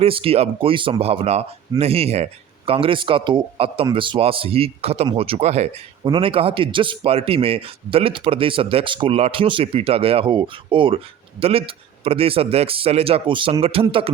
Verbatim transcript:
कांग्रेस की अब कोई संभावना नहीं है। कांग्रेस का तो आत्मविश्वास ही खत्म हो चुका है। उन्होंने कहा कि जिस पार्टी में दलित प्रदेश अध्यक्ष को लाठियों से पीटा गया हो और दलित प्रदेश अध्यक्ष शैलजा को संगठन तक